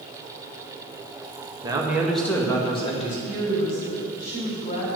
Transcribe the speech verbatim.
Now he understood about those empty